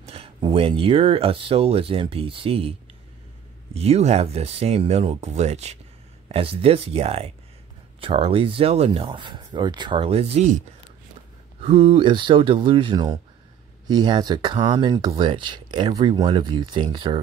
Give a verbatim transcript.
When you're a soulless N P C, you have the same mental glitch as this guy, Charlie Zelenoff, or Charlie Z, who is so delusional, he has a common glitch every one of you thinks are